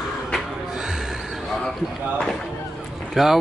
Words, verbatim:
Ciao.